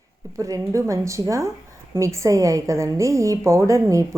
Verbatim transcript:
ఇప్పుడు రెండు మంచిగా మిక్స్ అయ్యాయి కదండి. ఈ పౌడర్ని